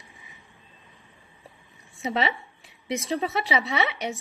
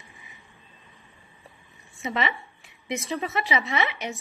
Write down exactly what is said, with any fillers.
চাবা বিষ্ণুপ্ৰসাদ ৰাভা